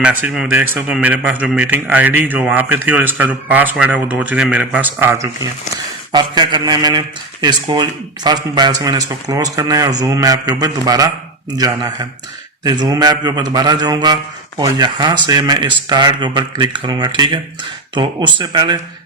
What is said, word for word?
Message में देख सकते हो मेरे पास जो मीटिंग आईडी जो वहाँ पे थी और इसका जो पासवर्ड है वो दो चीज़ें मेरे पास आ चुकी हैं। अब क्या करना है, मैंने इसको फर्स्ट मोबाइल से मैंने इसको क्लोज करना है और जूम ऐप के ऊपर दोबारा जाना है। तो जूम ऐप के ऊपर दोबारा जाऊँगा और यहाँ से मैं स्टार्ट के ऊपर क्लिक करूँगा, ठीक है। तो उससे पहले